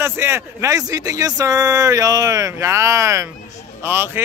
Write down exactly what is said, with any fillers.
Nice meeting you, sir. Yon. Yan. Okay.